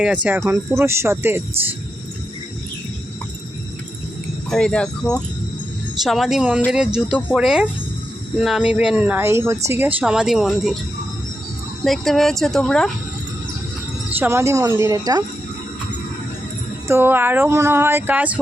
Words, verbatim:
গেছে এখন পুরো সতেজ। এই দেখো সমাধি মন্দিরের জুতো পরে নামিবেন না, এই হচ্ছে গিয়ে সমাধি মন্দির। দেখতে পেয়েছো তোমরা সমাধি মন্দির এটা। তো আরও মনে হয় কাজ